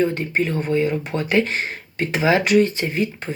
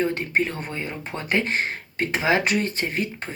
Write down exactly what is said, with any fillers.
Періоди пільгової роботи підтверджуються відповідно